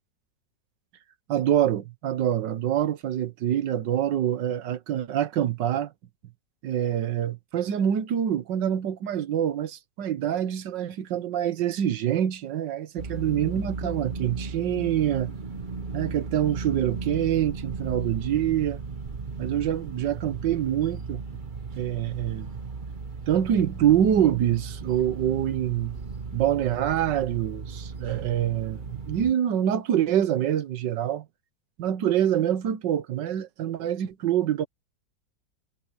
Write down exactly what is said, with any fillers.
Adoro, adoro, adoro fazer trilha, adoro é, aca- acampar. É, fazia muito quando era um pouco mais novo, mas com a idade você vai ficando mais exigente, né? Aí você quer dormir numa cama quentinha, né? Quer ter um chuveiro quente no final do dia. Mas eu já, já acampei muito, é, é, tanto em clubes ou, ou em balneários, é, é, e na natureza mesmo, em geral. Natureza mesmo foi pouca, mas é mais de clube.